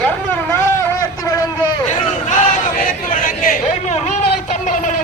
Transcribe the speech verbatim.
இருநூறு நாளா உயர்த்தி வழங்கு, எழுநூறு ரூபாய் சம்பளம்